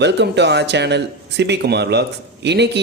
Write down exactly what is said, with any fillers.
Welcome to our channel CP Kumar vlogs. இன்னைக்கு